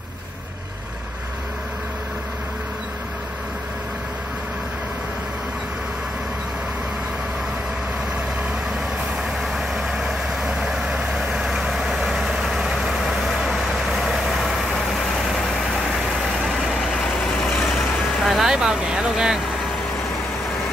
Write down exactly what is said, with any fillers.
Tài lái bao nhẹ luôn nha.